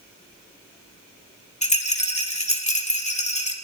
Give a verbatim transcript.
(no speech)